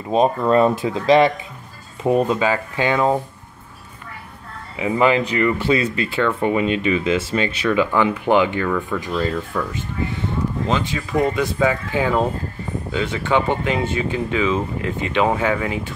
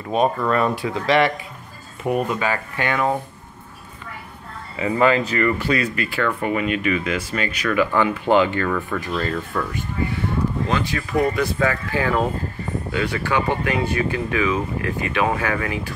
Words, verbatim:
Walk around to the back, pull the back panel, and mind you, please be careful when you do this. Make sure to unplug your refrigerator first. Once you pull this back panel, there's a couple things you can do if you don't have any tools.